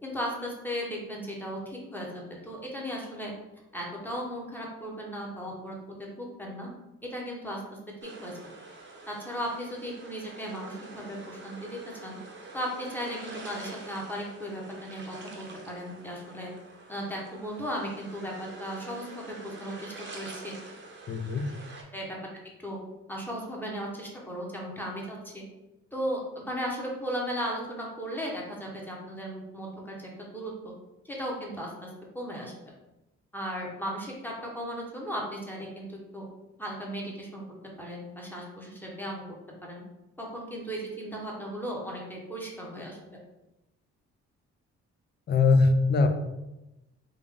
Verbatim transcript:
কিন্তু আস্তে, আস্তে দেখবেন যে এটাও ঠিক হয়ে যাবে। তো এটা নিয়ে আসলে এতটাও মন খারাপ করবেন না বা অপরাধবোধে ভুগবেন না। এটা কিন্তু আস্তে, আস্তে ঠিক হয়ে যাবে। তাছাড়াও আপনি যদি একটু নিজেকে মানসিকভাবে প্রশান্তি দিতে চান, তো আপনি চাইলে কিন্তু তাদের সাথে আবার একটু এই ব্যাপারটা নিয়ে কথা বলতে পারেন যে আসলে আ "দেখো বন্ধু আমি কিন্তু ব্যাপারটা সহজভাবে বোঝানোর চেষ্টা করেছি।" হু, হু। এই ব্যাপারটা একটু আ সহজভাবে নেওয়ার চেষ্টা করো, যেমনটা আমি চাচ্ছি। তো মানে আসলে খোলামেলা আলোচনা করলে দেখা যাবে যে আপনাদের মধ্যকার যে একটা দূরত্ব, সেটাও কিন্তু আস্তে, আস্তে কমে আসবে। আর মানসিক চাপটা কমানোর জন্য আপনি চাইলে কিন্তু একটু হালকা মেডিটেশন করতে পারেন বা শ্বাস-প্রশ্বাসের ব্যায়ামও করতে পারেন। তখন কিন্তু এই যে চিন্তাভাবনাগুলো অনেকটাই পরিষ্কার হয়ে আসবে। আহ না